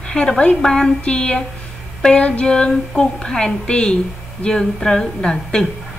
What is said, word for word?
hay là với ban chia pe dương cục hành tì dương trớ đời tử